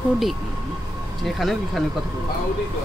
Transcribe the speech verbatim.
hoodie এখানে এখানে কত